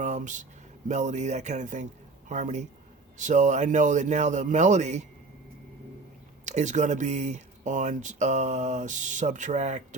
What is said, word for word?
drums, melody, that kind of thing, harmony. So I know that now the melody is going to be on uh, Subtract